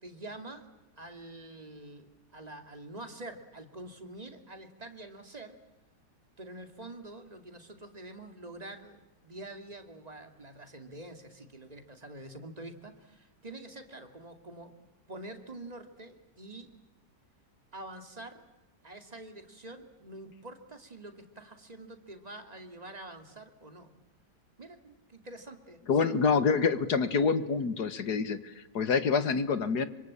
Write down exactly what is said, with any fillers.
te llama al, a la, al no hacer, al consumir, al estar y al no hacer, pero en el fondo lo que nosotros debemos lograr día a día, como para la trascendencia, si que lo quieres pensar desde ese punto de vista, tiene que ser claro, como, como ponerte un norte y avanzar a esa dirección, no importa si lo que estás haciendo te va a llevar a avanzar o no. Miren, qué interesante. Qué buen, no, que, que, escúchame, qué buen punto ese que dices. Porque ¿sabes qué pasa, Nico? También